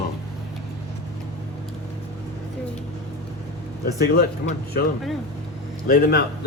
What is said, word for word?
Three. Let's take a look. Come on, show them. I know. Lay them out.